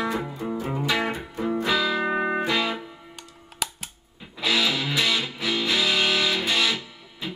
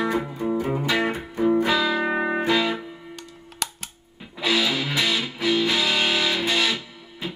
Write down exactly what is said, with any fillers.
(no speech)